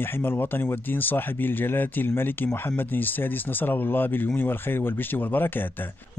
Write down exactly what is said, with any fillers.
حمى الوطن والدين صاحب الجلالة الملك محمد السادس نصره الله باليمن والخير والبشر والبركات.